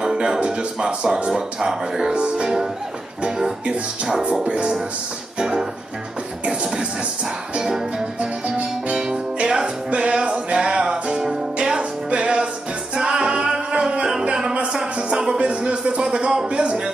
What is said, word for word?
Down to just my socks, what time it is. It's time for business. It's business time. It's business. It's business time. I'm down to my socks, it's time for business. That's what they call business.